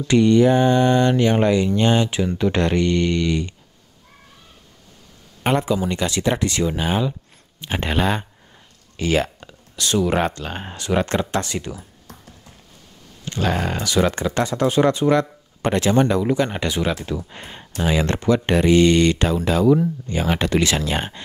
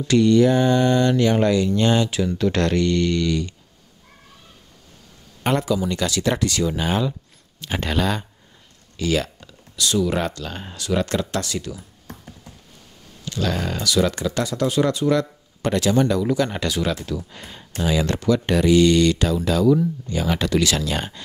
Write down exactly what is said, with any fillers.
Kemudian yang lainnya contoh dari alat komunikasi tradisional adalah iya surat lah, surat kertas itu. Lah, surat kertas atau surat-surat pada zaman dahulu kan ada surat itu. Nah, yang terbuat dari daun-daun yang ada tulisannya.